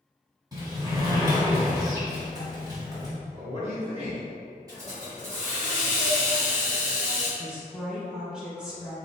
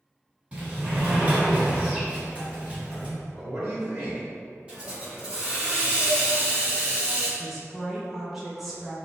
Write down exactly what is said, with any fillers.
What do you think? As bright objects sprout